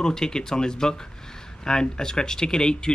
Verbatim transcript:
tickets on this book, and I scratched ticket eight two